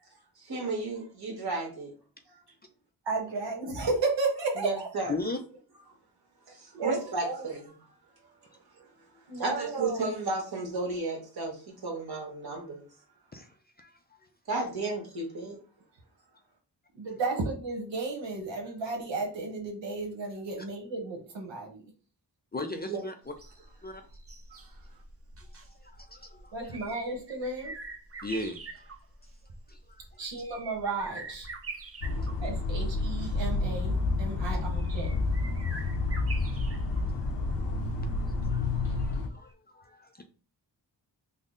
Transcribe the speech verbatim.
Shima, you you dragged it. I dragged it. Yes, sir. Mm-hmm. Respectfully. No. I thought she was talking about some zodiac stuff. She talking about numbers. Goddamn, Cupid. But that's what this game is. Everybody at the end of the day is gonna get mated with somebody. What's your Instagram? What's your Instagram? What's my Instagram? Yeah. Shima Mirage. S H E M A M I R J.